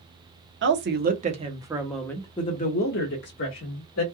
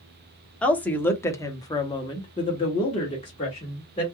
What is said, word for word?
Elsie looked at him for a moment with a bewildered expression that